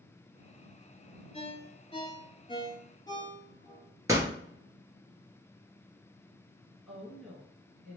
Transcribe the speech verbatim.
Oh no.